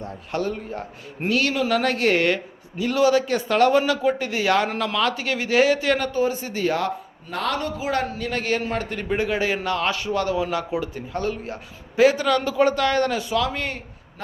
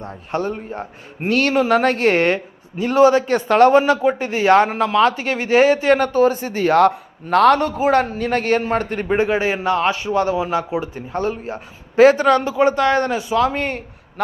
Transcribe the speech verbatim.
Hallelujah. ನೀನು ನನಗೆ ನಿಲ್ಲುವುದಕ್ಕೆ ಸ್ಥಳವನ್ನು ಕೊಟ್ಟಿದೀಯಾ, ನನ್ನ ಮಾತಿಗೆ ವಿಧೇಯತೆಯನ್ನು ತೋರಿಸಿದೀಯಾ, ನಾನು ಕೂಡ ನಿನಗೆ ಏನು ಮಾಡ್ತೀನಿ, ಬಿಡುಗಡೆಯನ್ನು, ಆಶೀರ್ವಾದವನ್ನು ಕೊಡ್ತೀನಿ. ಹಲ್ಲೆಲೂಯಾ. ಪೇತ್ರನು ಅಂದುಕೊಳ್ತಾ ಇದ್ದಾನೆ, ಸ್ವಾಮಿ